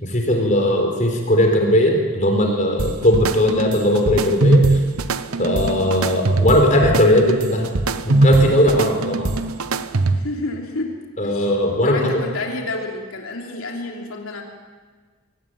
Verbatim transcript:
وفي في ال... وفي في كوريا الجنوبيه اللي هم التوب بتوع اللعبه اللي هم كوريا الجنوبيه. ف... وانا بتابع الدوريات دي كلها، وكان في دوري عربي طبعا. آه، وانا طب انت بتابع كنت انهي دوري؟ كان انهي انهي المفضل؟